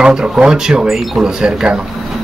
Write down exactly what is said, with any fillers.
otro coche o vehículo cercano.